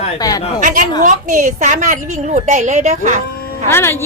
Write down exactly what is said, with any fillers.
แปดหกอันอันหกนี่สามารถวิ่งรูดได้เลยเด้อค่ะ